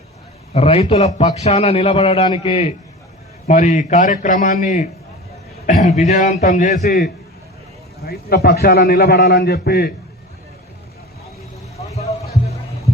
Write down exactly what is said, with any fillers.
రైతుల పక్షాన నిలబడడానికి మరి కార్యక్రమాన్ని విజయవంతం చేసి రైతుల పక్షాన నిలబడాలని చెప్పి